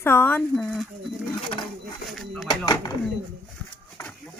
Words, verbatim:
ซ้อนนะเอาไว้รอ